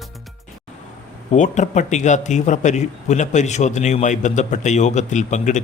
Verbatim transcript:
voter പട്ടിക തീവ്ര പരി പുനഃപരിശോധനയുമായി ബന്ധപ്പെട്ട യോഗത്തിൽ പങ്കെടുക്കും